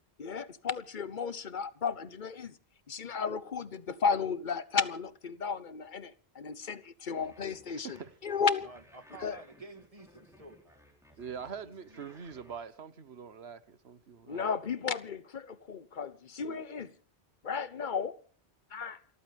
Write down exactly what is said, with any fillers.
Yeah, it's poetry in motion, uh, bro. And you know it is. You see, like I recorded the final like time I knocked him down and that, innit? And then sent it to him on PlayStation. You know? The game's decent still. Yeah, I heard mixed reviews about it. Some people don't like it. Some people. Nah, like people are being critical because you see where it is right now.